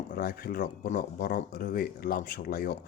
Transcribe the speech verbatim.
rifle rok bono borom rwgui lamsuk laio.